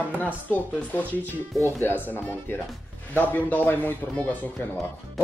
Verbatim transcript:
na sto, to je sto će ići ovdje da se namontira. Da bi onda ovaj monitor mogao se okrenuti ovako.